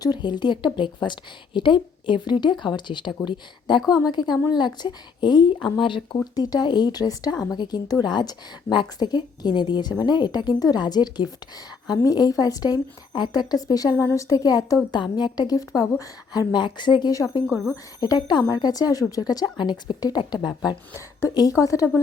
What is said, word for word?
প্রচুর হেলদি একটা ব্রেকফাস্ট। এটাই এভরিডে খাওয়ার চেষ্টা করি। দেখো আমাকে কেমন লাগছে। এই আমার কুর্তিটা, এই ড্রেসটা আমাকে কিন্তু রাজ ম্যাক্স থেকে কিনে দিয়েছে, মানে এটা কিন্তু রাজের গিফট। আমি এই ফার্স্ট টাইম এত একটা স্পেশাল মানুষ থেকে এত দামি একটা গিফট পাবো আর ম্যাক্সে গিয়ে শপিং করব, এটা একটা আমার কাছে আর সূর্যর কাছে আনএক্সপেক্টেড একটা ব্যাপার। তো এই কথাটা বলে